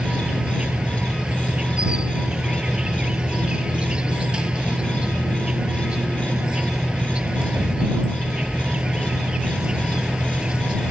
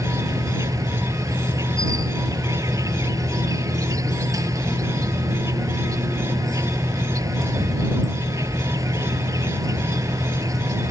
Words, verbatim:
(no speech)